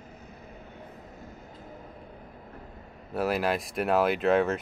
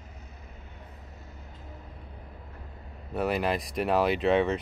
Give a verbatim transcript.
Really nice Denali drivers.